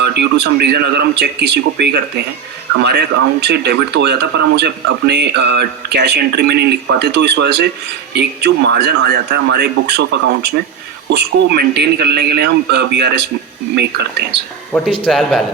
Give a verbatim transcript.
Due to some reason अगर हम check किसी को पे करते हैं, हमारे अकाउंट से डेबिट तो हो जाता है पर हम उसे अपने कैश एंट्री में नहीं लिख पाते, तो इस वजह से एक जो मार्जिन आ जाता है हमारे बुक्स ऑफ अकाउंट्स में, उसको मेंटेन करने के लिए हम बी आर एस मेक करते हैं sir. What is trial balance?